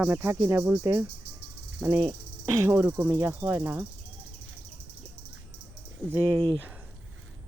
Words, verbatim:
আমি থাকি না বলতে মানে ওরকম ইয়া হয় না যে